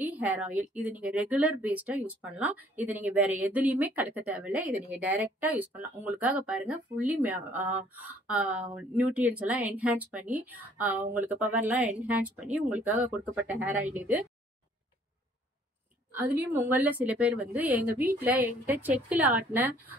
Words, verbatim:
Hair oil. இது நீங்க regular பேஸ்டா use பண்ணலாம். இது நீங்க வேற எதுலயுமே கலக்க தேவையில்லை. இதை நீங்க டைரக்டா யூஸ் பண்ணலாம். உங்களுக்காக பாருங்க ஃபுல்லி நியூட்ரியன்ஸ் எல்லாம் என்ஹான்ஸ் பண்ணி உங்களுக்கு பவர் எல்லாம் என்ஹான்ஸ் பண்ணி உங்களுக்காக கொடுக்கப்பட்ட ஹேர் ஆயில் இது. அதுலயும் உங்கள சில பேர் வந்து எங்க வீட்டுல என்கிட்ட செக்குல ஆட்டின